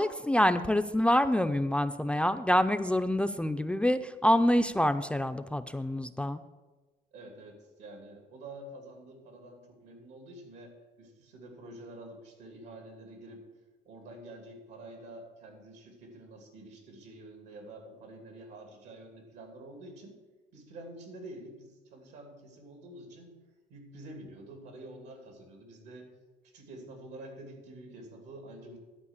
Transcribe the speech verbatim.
yani parasını vermiyor muyum ben sana ya? Gelmek zorundasın gibi bir anlayış varmış herhalde patronunuzda. Evet, evet, yani o da kazandığı paradan çok memnun olduğu için ve üst üste de projeler alıp işte ihalelere girip oradan gelecek parayla kendi şirketini nasıl geliştireceği yönünde ya da o parayı nereye harcayacağı yönünde planları olduğu için biz planın içinde değildik. Biz çalışan kesim olduğumuz için yük bize biniyordu. Parayı onlar kazanıyordu. Biz de küçük esnaf olarak dedik ki büyük esnafı anca bu